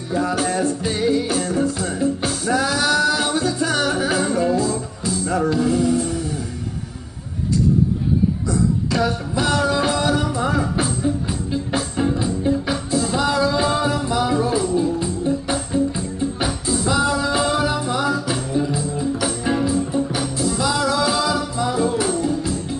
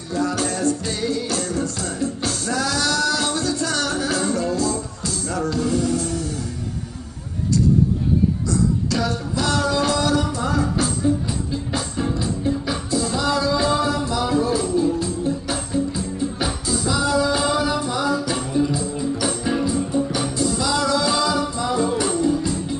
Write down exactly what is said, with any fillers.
Got last day in the sun. Now is the time to walk, not to run. Cause tomorrow, tomorrow, tomorrow, tomorrow, tomorrow, tomorrow, tomorrow, tomorrow.